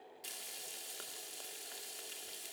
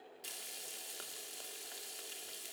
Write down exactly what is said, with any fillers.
(no speech)